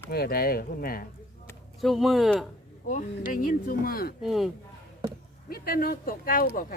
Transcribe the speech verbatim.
เมื่อใดคุณแม่ซุมือโอ้ได้ยินซุมืออืมมีแต่นกตัวเก่าบอกค่ะ